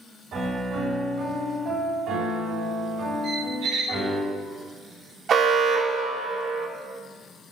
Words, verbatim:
(no speech)